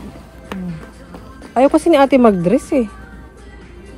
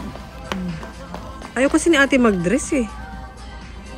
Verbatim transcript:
Ayaw kasi ni ate mag-dress eh.